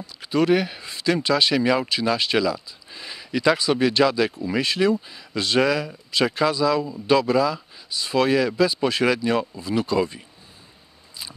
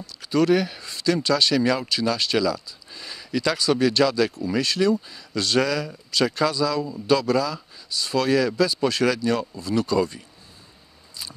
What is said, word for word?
który w tym czasie miał trzynaście lat. I tak sobie dziadek umyślił, że przekazał dobra swoje bezpośrednio wnukowi.